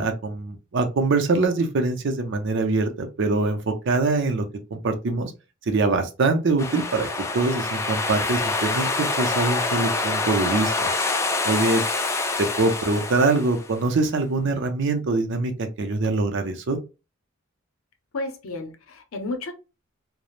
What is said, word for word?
A con a conversar las diferencias de manera abierta, pero enfocada en lo que compartimos, sería bastante útil para que todos se sientan parte sin tener que expresar un solo punto de vista. Oye, te puedo preguntar algo, ¿conoces alguna herramienta o dinámica que ayude a lograr eso? Pues bien, en muchos